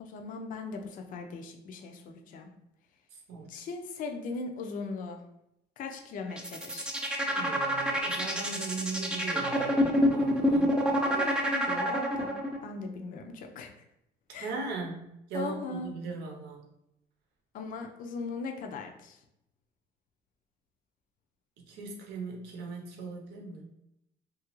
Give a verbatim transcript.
O zaman ben de bu sefer değişik bir şey soracağım. Çin Seddi'nin uzunluğu kaç kilometredir? Ben de bilmiyorum çok. He, yalan Aa. olabilir valla. Ama uzunluğu ne kadardır? iki yüz kilome- kilometre olabilir mi?